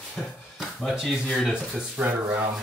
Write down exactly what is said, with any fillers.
much easier to, to spread around.